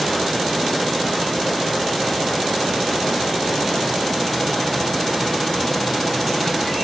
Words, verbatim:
(no speech)